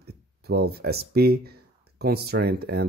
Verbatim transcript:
twelve S P constraint and